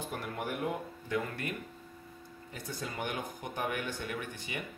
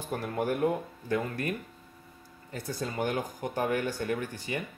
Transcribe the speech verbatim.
Con el modelo de Undine. Este es el modelo J B L Celebrity cien.